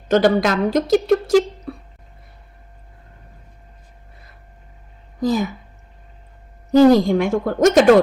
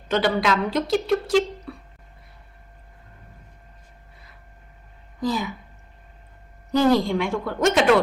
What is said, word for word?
ตัวดำๆยุบยิบยุบยิบเนี่ยนี่เห็นไหมทุกคนอุ้ยกระโดด